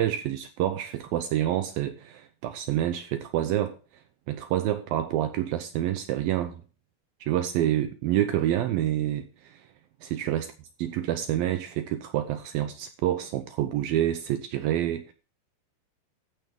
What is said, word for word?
Je fais du sport, je fais trois séances et par semaine, je fais trois heures. Mais trois heures par rapport à toute la semaine, c'est rien. Tu vois, c'est mieux que rien, mais si tu restes ici toute la semaine, tu fais que trois, quatre séances de sport sans trop bouger, s'étirer.